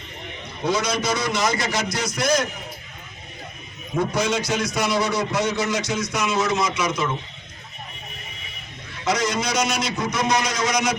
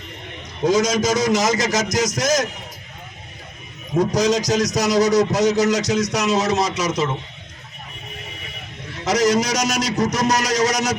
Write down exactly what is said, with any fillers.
ఒకడంటాడు నాలుక కట్ చేస్తే ముప్పై లక్షలు ఇస్తాను, ఒకడు పదకొండు లక్షలు ఇస్తాను, ఒకడు మాట్లాడతాడు. అరే ఎన్నడన్నా నీ కుటుంబంలో ఎవడన్నా